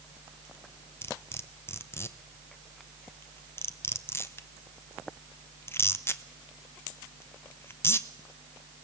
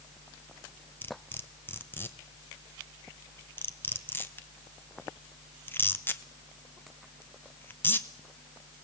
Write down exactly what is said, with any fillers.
(no speech)